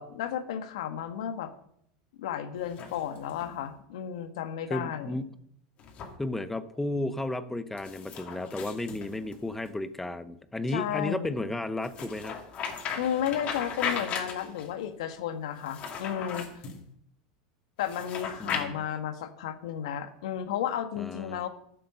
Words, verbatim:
น่าจะเป็นข่าวมาเมื่อแบบหลายเดือนก่อนแล้วอะค่ะ อืมจำไม่คือได้คือเหมือนกับผู้เข้ารับบริการเนี่ยมาถึงแล้ว แต่ว่าไม่มีไม่มีผู้ให้บริการ อันนี้ใช่อันนี้ต้องเป็นหน่วยงานรัฐถูกไหมครับอืมไม่แน่ใจว่าเป็นหน่วยงานรัฐหรือว่าเอกชนนะคะอืมแต่มันมีข่าวมามาสักพักหนึ่งแล้วอืมเพราะว่าเอาจอ่ริงๆแล้วา